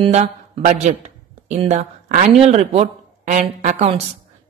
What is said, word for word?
in the budget, in the annual report and accounts,